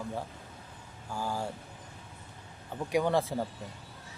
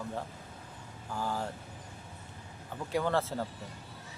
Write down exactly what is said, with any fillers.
আমরা। আর আপু কেমন আছেন আপনি?